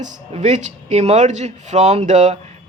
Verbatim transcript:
which emerge from the